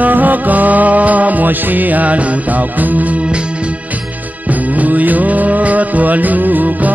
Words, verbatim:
có một xe lù tàu cu, u yo tua lu có